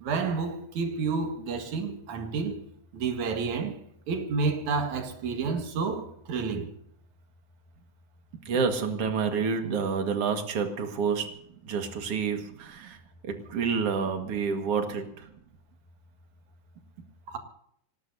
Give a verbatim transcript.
When book keep you guessing until the very end, it make the experience so thrilling. Yeah, sometime I read uh, the last chapter first just to see if it will uh, be worth it.